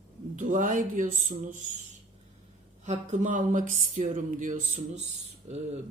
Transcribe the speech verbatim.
dua ediyorsunuz. Hakkımı almak istiyorum diyorsunuz.